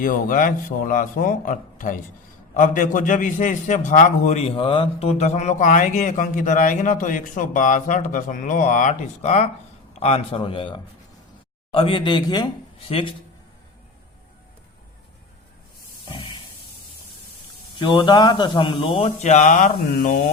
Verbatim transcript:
ये होगा सोलह सौ अट्ठाईस। अब देखो जब इसे इससे भाग हो रही है तो दशमलव का आएगी, एक अंक इधर आएगी ना, तो एक सौ बासठ दशमलव आठ इसका आंसर हो जाएगा। अब ये देखिए सिक्स, चौदह दशमलव चार नौ